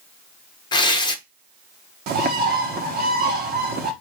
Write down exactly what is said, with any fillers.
(no speech)